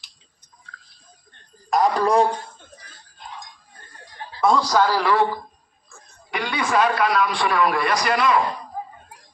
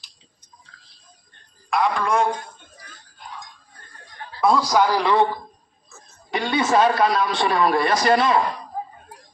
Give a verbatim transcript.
आप लोग बहुत सारे लोग दिल्ली शहर का नाम सुने होंगे, यस या नो?